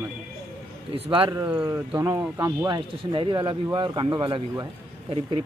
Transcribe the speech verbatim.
तो इस बार दोनों काम हुआ है, स्टेशन डायरी वाला भी हुआ है और कांडो वाला भी हुआ है। करीब करीब